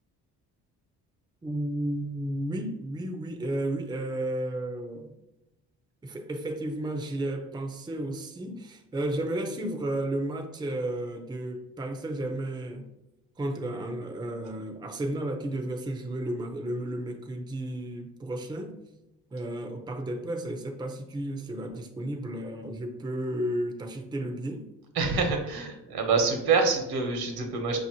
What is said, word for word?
Oui, oui, oui, euh, oui. euh, eff- effectivement, j'y ai pensé aussi. Euh, j'aimerais suivre euh, le match euh, de Paris Saint-Germain contre euh, Arsenal qui devrait se jouer le, mar- le, le mercredi prochain euh, au Parc des Princes. Je ne sais pas si tu seras disponible. euh, Je peux t'acheter le billet. Ah bah super, si tu, si tu peux m'acheter